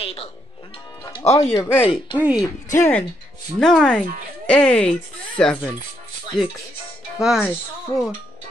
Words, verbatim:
Are you ready? Three, ten, nine, eight, seven, six, five, four.